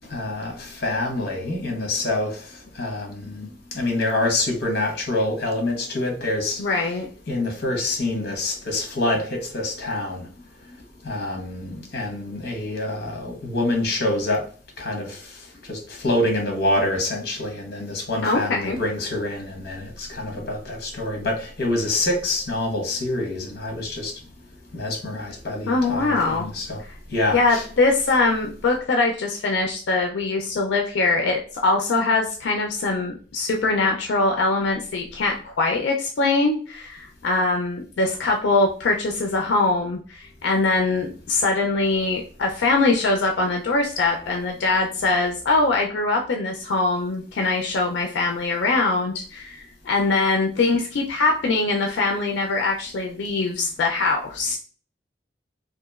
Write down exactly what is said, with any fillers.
uh, family in the South. Um, I mean, there are supernatural elements to it. There's right in the first scene, this this flood hits this town, um, and a uh, woman shows up, kind of just floating in the water, essentially, and then this one family okay. brings her in, and then it's kind of about that story. But it was a six novel series, and I was just mesmerized by the oh, entire wow. thing. So yeah, yeah. This um, book that I just finished, the We Used to Live Here, it also has kind of some supernatural elements that you can't quite explain. Um, this couple purchases a home, and then suddenly a family shows up on the doorstep, and the dad says, "Oh, I grew up in this home. Can I show my family around?" And then things keep happening, and the family never actually leaves the house.